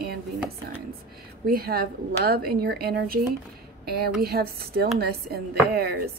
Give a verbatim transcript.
and Venus signs. We have love in your energy, and we have stillness in theirs.